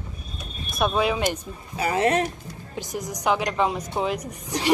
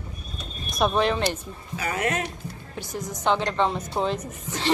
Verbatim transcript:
Só vou eu mesmo. Ah, é? Preciso só gravar umas coisas.